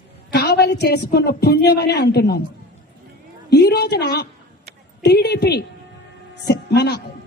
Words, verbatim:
కావలి చేసుకున్న పుణ్యమని అంటున్నాను. ఈ రోజున టీడీపీ మన